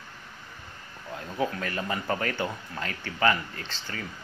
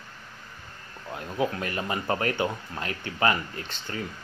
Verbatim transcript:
O, ayun ko kung may laman pa ba ito. Mighty Band Extreme.